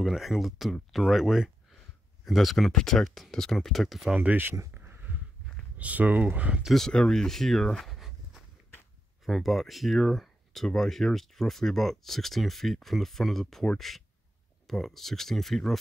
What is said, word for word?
We're going to angle it the, the right way, and that's going to protect that's going to protect the foundation. So this area here, from about here to about here, is roughly about sixteen feet from the front of the porch, about sixteen feet roughly.